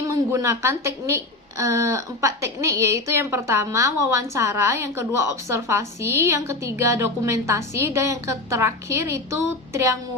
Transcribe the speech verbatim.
menggunakan teknik uh, empat teknik, yaitu yang pertama wawancara, yang kedua observasi, yang ketiga dokumentasi, dan yang terakhir itu triangulasi.